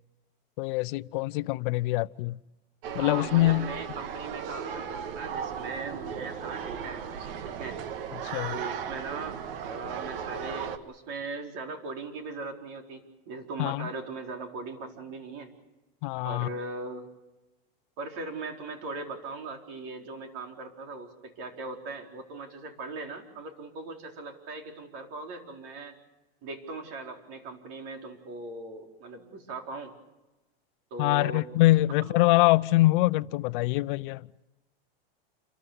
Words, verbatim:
कोई ऐसी कौन सी कंपनी थी आपकी, मतलब हाँ उसमें। मैं मैं एक कंपनी में काम करता था ना जिसमें मुझे था डेटा एंट्री, ठीक है। अच्छा। अभी इसमें ना अ, हमें सारे उसमें ज़्यादा कोडिंग की भी ज़रूरत नहीं होती। जैसे तुम बता हाँ रहे हो तुम्हें ज़्यादा कोडिंग पसंद भी नहीं है। पर हाँ। अ, पर फिर मैं तुम्हें थोड़े बताऊंगा कि ये जो मैं काम करता था उस पे क्या क्या होता है, वो तुम अच्छे से पढ़ लेना। अगर तुमको कुछ ऐसा लगता है कि तुम कर पाओगे तो मैं देखता हूँ शायद अपने कंपनी में तुमको मतलब घुसा पाऊँ। हाँ रे- तो कोई रेफर वाला ऑप्शन हो अगर तो बताइए भैया।